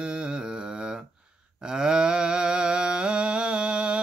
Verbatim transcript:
آه